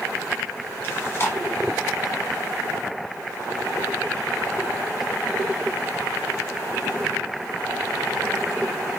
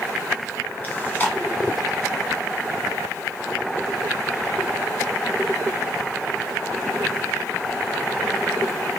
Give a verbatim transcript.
(no speech)